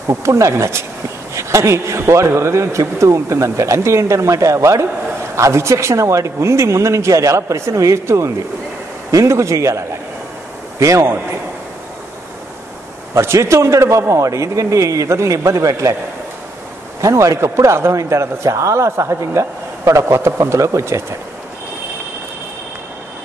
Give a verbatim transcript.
ఇప్పుడు నాకు నచ్చింది అని వాడు హృదయం చెబుతూ ఉంటుంది అంటాడు. అంటే ఏంటనమాట, వాడు ఆ విచక్షణ వాడికి ఉంది ముందు నుంచి. అది అలా ప్రశ్న వేస్తూ ఉంది, ఎందుకు చెయ్యాలి అలా, ఏమవుతుంది. వాడు చేస్తూ ఉంటాడు పాపం వాడు, ఎందుకంటే ఇతరులను ఇబ్బంది పెట్టలేక. కానీ వాడికి అప్పుడు అర్థమైన తర్వాత చాలా సహజంగా వాడు కొత్త పంతులోకి వచ్చేస్తాడు.